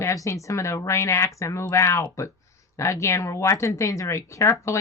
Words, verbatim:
I've seen some of the Rain Acts and Move Out, but again, we're watching things very carefully.